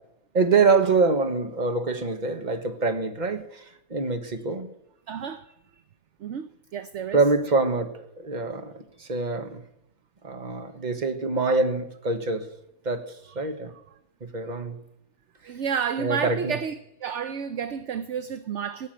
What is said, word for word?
Uh, There also uh, one uh, location is there, like a pyramid, right, in Mexico. Uh-huh. Mm-hmm. Yes, there is. Pyramid format. Yeah, say um, uh, they say it Mayan cultures. That's right. uh, If I'm wrong, Yeah, you uh, might be correct me. getting, are you getting confused with Machu